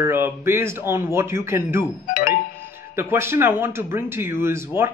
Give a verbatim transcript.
uh, based on what you can do, right? The question I want to bring to you is, what